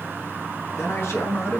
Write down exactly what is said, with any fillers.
Then I share my